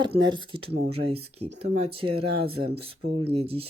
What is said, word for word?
partnerski czy małżeński, to macie razem, wspólnie dzisiaj